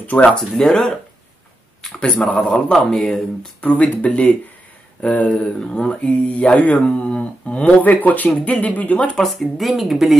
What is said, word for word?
تو يعتقد ليرور بس ما غلطه مي بروفيت باللي il y a eu un mauvais coaching dès le début du match parce que dès que